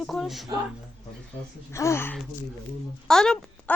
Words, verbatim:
Konuşma. Ah. Araba